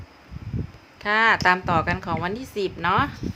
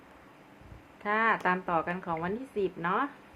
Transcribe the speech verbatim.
ค่ะตามต่อกันของวันที่สิบเนาะ